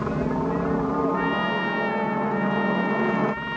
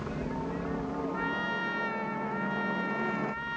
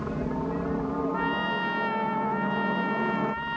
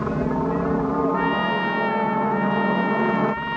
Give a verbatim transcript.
(no speech)